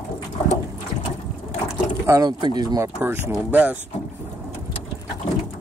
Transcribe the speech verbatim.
I don't think he's my personal best,